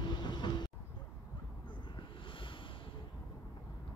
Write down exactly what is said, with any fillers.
(no speech)